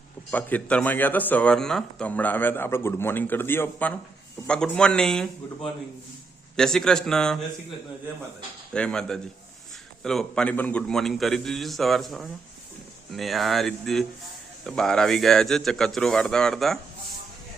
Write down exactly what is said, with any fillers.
પપ્પા ખેતરમાં ગયા હતા સવારના, તો હમણાં આવ્યા હતા. આપણે ગુડ મોર્નિંગ કરી દઈએ પપ્પાનું. પપ્પા ગુડ મોર્નિંગ. Good morning. જય શ્રી કૃષ્ણ. જય શ્રી કૃષ્ણ. જય માતાજી. જય માતાજી. ચલો પપ્પાની પણ ગુડ મોર્નિંગ કરી દીધું છે સવાર સવાર. ને આ રીતે તો બહાર આવી ગયા છે કચરો વાળતા વાળતા.